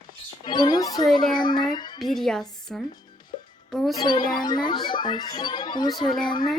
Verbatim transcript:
Bunu söyleyenler bir yazsın. Bunu söyleyenler, ay, bunu söyleyenler